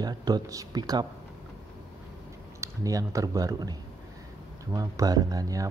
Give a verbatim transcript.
ya, Dodge pickup ini yang terbaru nih, cuma barengannya